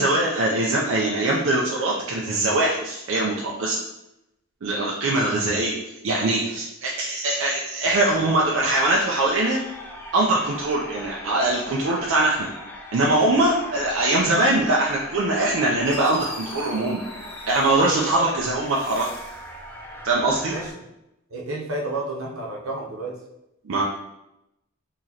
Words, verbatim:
إذن أيام الديناصورات كانت الزواحف هي المتربصة للقيمة الغذائية، يعني احنا هم الحيوانات وحوالينا اندر كنترول، يعني الكنترول بتاعنا احنا، انما هم ايام زمان لا احنا كنا احنا اللي هنبقى اندر كنترول هم، احنا ما نقدرش نتحرك اذا هم اتحركوا. فاهم قصدي؟ ماشي. ايه إيه الفايدة برضه ان احنا نرجعهم دلوقتي؟ ما